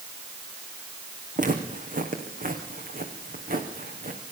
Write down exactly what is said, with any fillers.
(no speech)